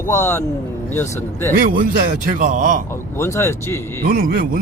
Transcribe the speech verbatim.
원사였는데 왜 원사야 제가? 아, 원사였지. 너는 왜 원